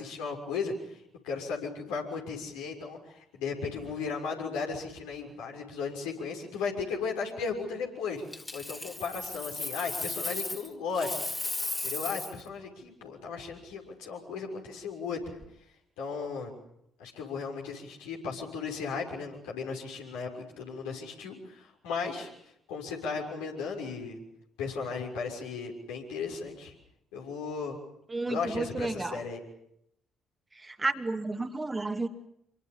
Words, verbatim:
assistir uma coisa, eu quero saber o que vai acontecer, então de repente eu vou virar madrugada assistindo aí vários episódios de sequência e tu vai ter que aguentar as perguntas depois, ou então comparação assim, ah, esse personagem aqui eu não gosto, entendeu? Ah, esse personagem aqui, pô, eu tava achando que ia acontecer uma coisa, aconteceu outra. Então, acho que eu vou realmente assistir, passou todo esse hype, né, acabei não assistindo na época que todo mundo assistiu, mas como você tá recomendando e o personagem parece bem interessante, eu vou muito, dar uma chance pra essa série aí. Agora, vamos lá,